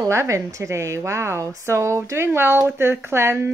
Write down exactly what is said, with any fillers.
eleven today. Wow. So doing well with the cleanse.